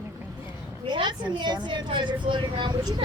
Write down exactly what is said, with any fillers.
We had some hand sanitizer floating around, which you